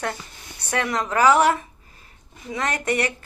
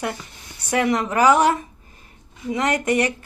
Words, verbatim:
Все набрала. Знаєте, як